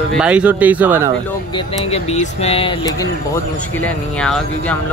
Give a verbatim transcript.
बाईस सौ तेईस सौ बना हुआ। लोग कहते हैं कि बीस में, लेकिन बहुत मुश्किल है, नहीं आएगा क्योंकि हम लोग